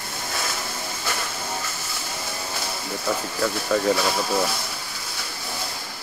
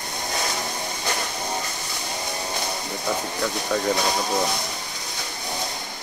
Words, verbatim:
Ya casi, casi está que la casa toda.